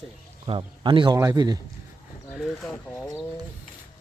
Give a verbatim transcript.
ครับอันนี้ของอะไรพี่นี่อันนี้ก็ของ